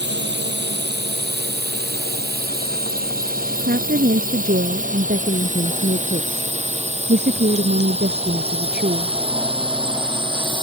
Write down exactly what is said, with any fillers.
Clap your hands for joy and beckoning him to make haste. Disappeared among the destinies of the tree.